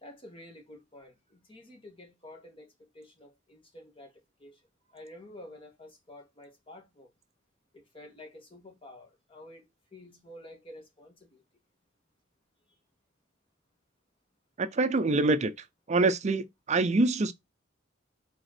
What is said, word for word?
That's a really good point. It's easy to get caught in the expectation of instant gratification. I remember when I first got my smartphone, it felt like a superpower. Now it feels more like a responsibility. I try to limit it. Honestly, I used to